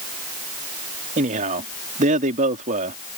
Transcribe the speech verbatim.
Anyhow, there they both were,